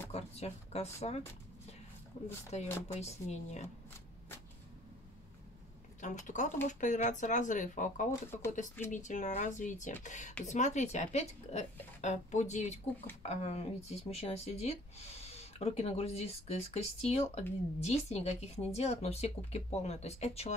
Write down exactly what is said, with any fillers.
карте коса. Достаем пояснение. Потому что у кого-то может поиграться разрыв, а у кого-то какое-то стремительное развитие. Вот смотрите, опять по девять кубков. Видите, здесь мужчина сидит, руки на груди скрестил, действий никаких не делает, но все кубки полные. То есть это человек